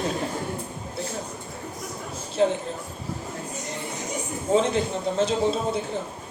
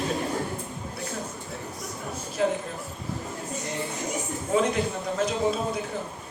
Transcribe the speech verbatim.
क्या देख रहे हो? वो नहीं देखना था, मैं जो बोल रहा हूँ वो देख रहा हूँ।